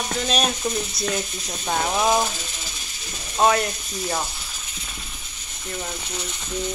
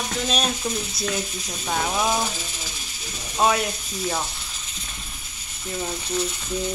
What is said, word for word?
né? Comidinha aqui já tá, ó. Olha aqui, ó. Tem uma cozinha.